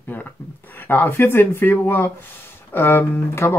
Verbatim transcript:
Ja. Ja, am vierzehnten Februar ähm, kam auch